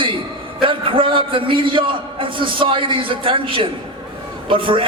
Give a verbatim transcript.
that grabbed the media and society's attention. But for